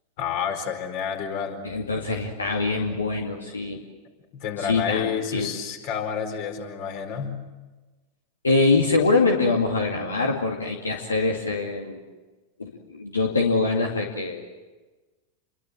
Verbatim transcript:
Ah, está genial igual. Entonces está bien bueno, sí. Tendrán Sí, ahí la, sus el, cámaras y eso, me imagino. eh, y seguramente vamos a grabar porque hay que hacer ese. Yo tengo ganas de que